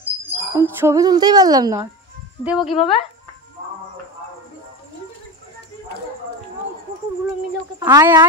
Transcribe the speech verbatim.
আমি ছবি তুলতেই পারলাম না, দেবো কিভাবে? আয় আয়